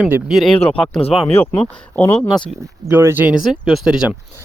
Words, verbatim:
Şimdi bir airdrop hakkınız var mı yok mu onu nasıl göreceğinizi göstereceğim.